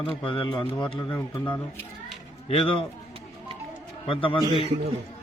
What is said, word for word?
ప్రజలు అందుబాటులోనే ఉంటున్నాను. ఏదో కొంతమంది